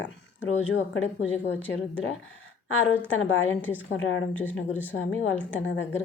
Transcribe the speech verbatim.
రోజు అక్కడే పూజకు వచ్చే రుద్ర ఆ రోజు తన భార్యను తీసుకొని రావడం చూసిన గురుస్వామి వాళ్ళు తన దగ్గర